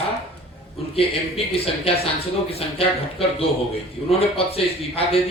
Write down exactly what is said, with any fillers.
उनके एमपी की संख्या, सांसदों की संख्या घटकर दो हो गई थी। उन्होंने पद से इस्तीफा दे दिया।